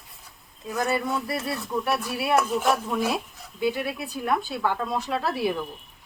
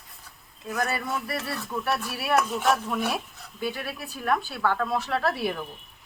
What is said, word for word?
এবার এর মধ্যে যে গোটা জিরে আর গোটা ধনে বেটে রেখেছিলাম সেই বাটা মশলাটা দিয়ে দেবো।